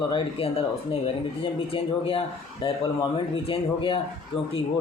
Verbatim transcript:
chloride के अंदर उसमें मैग्नीशियम भी चेंज हो गया, डायपोल मोमेंट भी चेंज हो गया, क्योंकि वो